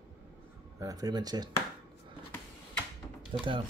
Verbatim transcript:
à, phía bên trên. Tiếp theo